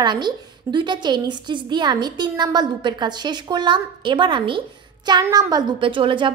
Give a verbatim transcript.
আর আমি দুইটা chain stitch দিয়ে আমি তিন নাম্বার লুপের কাজ শেষ করলাম। এবার আমি চার নাম্বার লুপে চলে যাব।